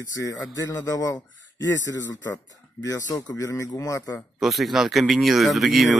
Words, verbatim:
отдельно давал. Есть результат. Биосока, вермигумата. То есть их надо комбинировать с другими